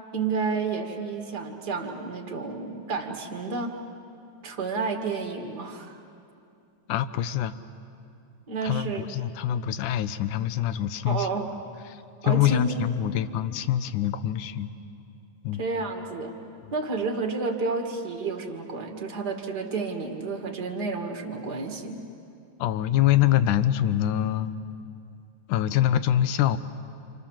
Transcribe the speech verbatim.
应该也是一想讲那种感情的纯爱电影吗？啊，不是啊，那他们不是，是他们不是爱情，他们是那种亲情，哦就哦，互相填亲情补对方亲情的空虚。嗯，这样子，那可是和这个标题有什么关？就是它的这个电影名字和这个内容有什么关系呢？哦，因为那个男主呢，呃，就那个忠孝。